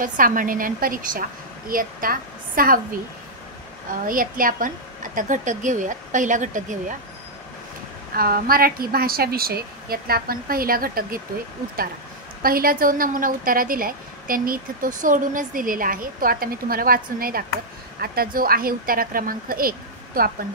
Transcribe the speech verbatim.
सामान्य ज्ञान परीक्षा इयत्ता सहावी यातले आपण आता घटक घेऊयात। पहिला घटक घेऊया मराठी भाषा विषय यातला आपण पहिला घटक घेतोय उतारा। पहिला जो नमुना उतारा दिलाय त्यांनी इथं तो सोडूनच दिलेला आहे, तो आता मी तुम्हाला वाचून नाही दाखवत। आता जो आहे उतारा क्रमांक एक तो आपण